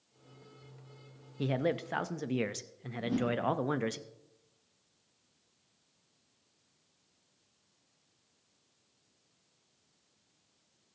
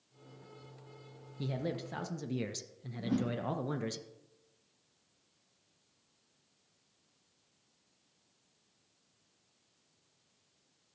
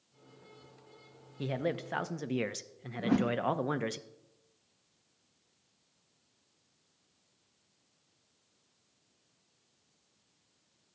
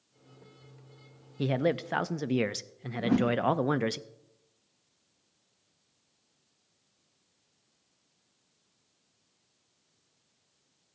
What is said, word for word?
He had lived thousands of years and had enjoyed all the wonders